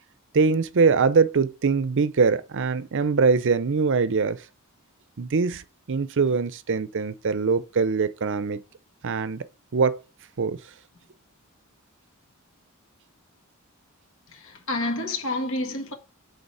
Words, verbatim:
They inspire others to think bigger and embrace their new ideas. This influence strengthens the local economic and workforce. Another strong reason for